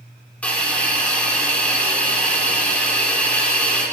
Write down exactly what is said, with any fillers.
(no speech)